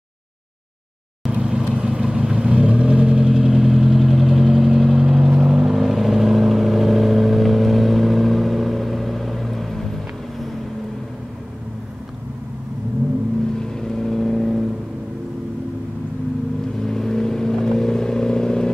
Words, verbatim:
(no speech)